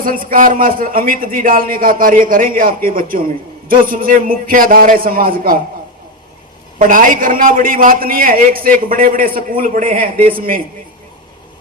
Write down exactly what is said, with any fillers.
संस्कार मास्टर अमित जी डालने का कार्य करेंगे आपके बच्चों में, जो सबसे मुख्य आधार है समाज का। पढ़ाई करना बड़ी बात नहीं है, एक से एक बड़े बड़े स्कूल बड़े हैं देश में,